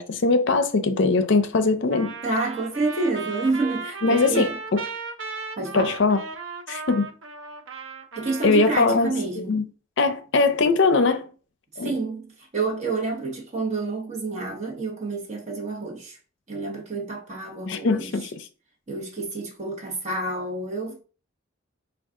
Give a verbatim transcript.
Você me passa, que daí eu tento fazer também. Tá, com certeza. Mas assim, o- Pode pode falar. falar? É questão Eu de ia falar prática mesmo. assim. É, é tentando, né? Sim, eu eu lembro de quando eu não cozinhava e eu comecei a fazer o arroz. Eu lembro que eu empapava o arroz, eu esqueci de colocar sal, eu